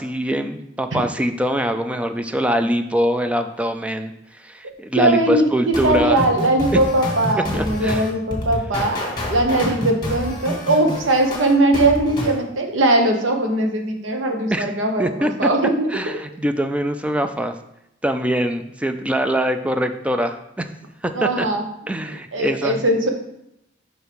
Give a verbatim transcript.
así bien papacito, me hago, mejor dicho, la lipo, el abdomen, la Ay, lipoescultura. literal, la lipopapá, yo la lipopapá, la nariz de pronto. Uf, ¿sabes cuál me haría definitivamente? La de los ojos, necesito dejar de usar gafas, por favor. Yo también uso gafas, también, sí, la, la de correctora. Ajá, e- Esa. ese es